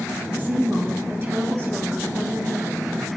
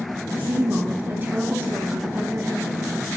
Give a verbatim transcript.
Meanwhile, the terrible storm was upon their heads.